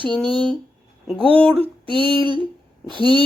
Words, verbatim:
চিনি, গুড়, তিল, ঘি